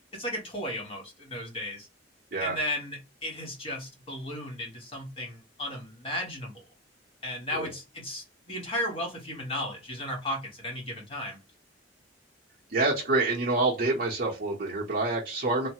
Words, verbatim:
it's like a toy almost in those days. Yeah. And then it has just ballooned into something unimaginable. And now it's it's the entire wealth of human knowledge is in our pockets at any given time. Yeah, it's great. And, you know, I'll date myself a little bit here, but I actually, so I,